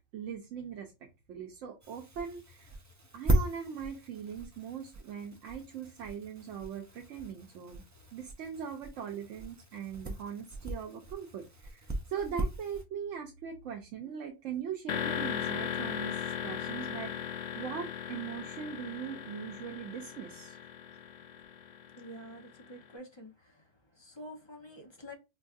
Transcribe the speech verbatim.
listening respectfully. So often, I honor my feelings most when I choose silence over pretending. So, distance over tolerance and honesty over comfort. So, that made me ask you a question like, can you share your insights on these questions? Like, what emotion do you usually dismiss? Yeah, that's a great question. So for me, it's like